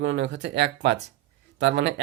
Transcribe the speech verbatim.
গুণনীয়ক হচ্ছে এক পাঁচ, তার মানে